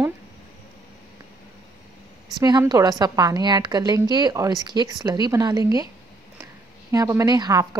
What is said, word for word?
इसमें हम थोड़ा सा पानी ऐड कर लेंगे और इसकी एक स्लरी बना लेंगे। यहाँ पर मैंने हाफ कप